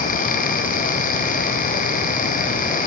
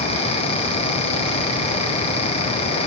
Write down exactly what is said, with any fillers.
(no speech)